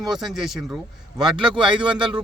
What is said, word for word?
మోసం చేసిండ్రు. వడ్లకు ఐదు వందల